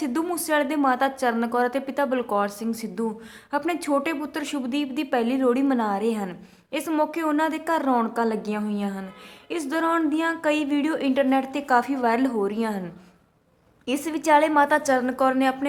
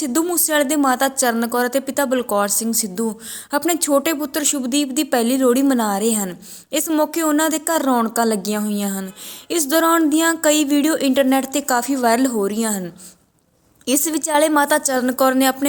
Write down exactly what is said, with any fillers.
ਸਿੱਧੂ ਮੂਸੇਵਾਲੇ ਦੇ ਮਾਤਾ ਚਰਨ ਕੌਰ ਅਤੇ ਪਿਤਾ ਬਲਕੌਰ ਸਿੰਘ ਸਿੱਧੂ ਆਪਣੇ ਛੋਟੇ ਪੁੱਤਰ ਸ਼ੁਭਦੀਪ ਦੀ ਪਹਿਲੀ ਲੋਹੜੀ ਮਨਾ ਰਹੇ ਹਨ। ਇਸ ਮੌਕੇ ਉਹਨਾਂ ਦੇ ਘਰ ਰੌਣਕਾਂ ਲੱਗੀਆਂ ਹੋਈਆਂ ਹਨ। ਇਸ ਦੌਰਾਨ ਦੀਆਂ ਕਈ ਵੀਡੀਓ ਇੰਟਰਨੈਟ ਤੇ ਕਾਫੀ ਵਾਇਰਲ ਹੋ ਰਹੀਆਂ ਹਨ। ਇਸ ਵਿਚਾਲੇ ਮਾਤਾ ਚਰਨ ਕੌਰ ਨੇ ਆਪਣੇ